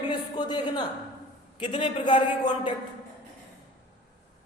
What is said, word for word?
को देखना कितने प्रकार के कॉन्टेक्ट,